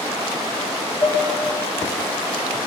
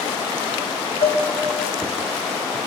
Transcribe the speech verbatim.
(no speech)